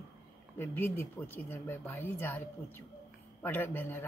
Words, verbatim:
बीदी पूछी भाई झार पूछू पढ़े बेने